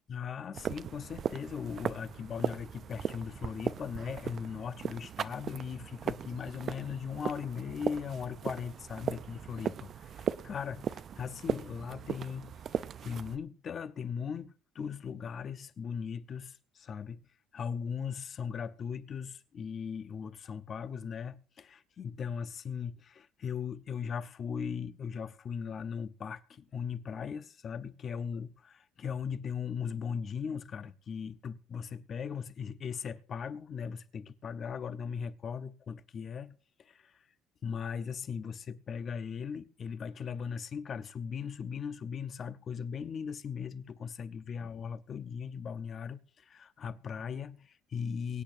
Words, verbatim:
Ah, sim, com certeza. O, aqui, Balneário aqui pertinho do Floripa, né? É no norte do estado e fica aqui mais ou menos de uma hora e meia, uma hora e quarenta, sabe? Daqui de Floripa. Cara, assim, lá tem, tem muita, tem muitos lugares bonitos, sabe? Alguns são gratuitos e outros são pagos, né? Então, assim, eu, eu já fui, eu já fui lá no Parque Unipraias, sabe? Que é um, que é onde tem um- uns bondinhos, cara, que tu- você pega, você- e- esse é pago, né? Você tem que pagar, agora não me recordo quanto que é, mas assim, você pega ele, ele vai te levando assim, cara, subindo, subindo, subindo, sabe? Coisa bem linda assim mesmo, tu consegue ver a orla todinha de Balneário, a praia.